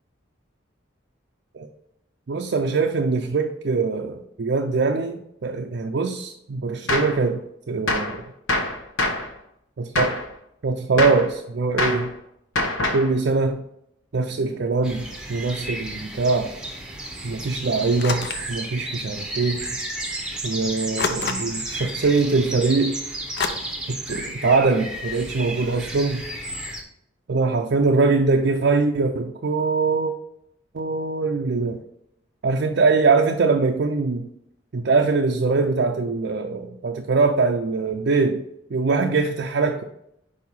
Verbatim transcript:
بص انا شايف ان فليك آه، بجد يعني، يعني بص برشلونه كانت آه، كانت خ- كانت خلاص اللي هو ايه، كل سنه نفس الكلام ونفس البتاع، ومفيش لعيبه ومفيش مش عارف ايه، وشخصيه الفريق ات- اتعدمت، ما بقتش موجوده اصلا. انا حرفيا الراجل ده جه غير كل ده. عارف انت اي عارف انت لما يكون انت قافل الزراير بتاعت ال... بتاعت القراءة بتاع البيت، يقوم واحد جاي يفتحها لك